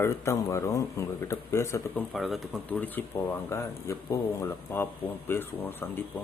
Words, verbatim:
அழுத்தம் வரும். உங்ககிட்ட பேசுறதுக்கும் பழகத்துக்கும் துடிச்சு போவாங்க. எப்போ உங்களை பார்ப்போம், பேசுவோம், சந்திப்போம்